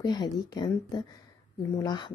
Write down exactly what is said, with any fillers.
اوكي، هذه كانت الملاحظة